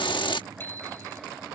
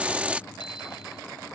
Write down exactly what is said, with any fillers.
(no speech)